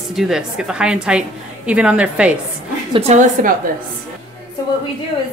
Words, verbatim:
to do this, get the high and tight even on their face. So tell us about this. So what we do is